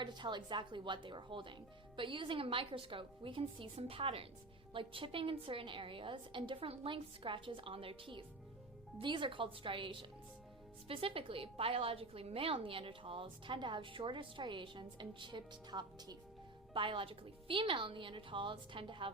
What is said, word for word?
to tell exactly what they were holding, but using a microscope we can see some patterns, like chipping in certain areas and different length scratches on their teeth. These are called striations. Specifically, biologically male Neanderthals tend to have shorter striations and chipped top teeth. Biologically female Neanderthals tend to have